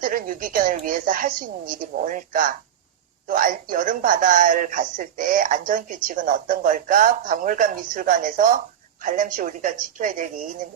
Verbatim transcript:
들은 유기견을 위해서 할 수 있는 일이 뭘까? 또 여름 바다를 갔을 때 안전규칙은 어떤 걸까? 박물관, 미술관에서 관람시 우리가 지켜야 될 예의는